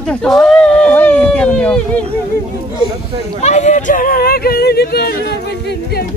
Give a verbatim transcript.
Just go. Why is it?